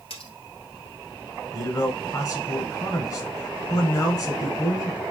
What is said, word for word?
They developed classical economists who announced that the only